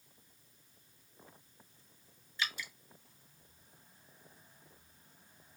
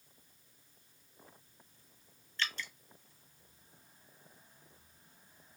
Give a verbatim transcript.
(no speech)